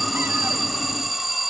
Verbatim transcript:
(no speech)